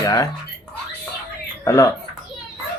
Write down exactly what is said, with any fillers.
ಯಾ hello